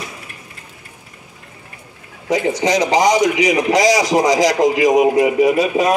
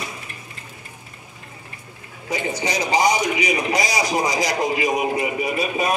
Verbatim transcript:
I think it's kind of bothered you in the past when I heckled you a little bit, didn't it, Tom?